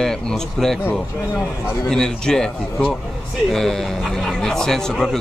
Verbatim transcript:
È uno spreco energetico, eh, nel senso proprio